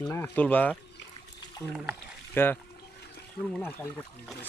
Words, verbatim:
ना तुलबा क्या